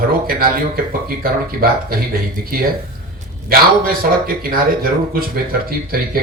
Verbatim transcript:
घरों के नालियों के पक्कीकरण की बात कहीं नहीं दिखी है। गांव में सड़क के किनारे जरूर कुछ बेतरतीब तरीके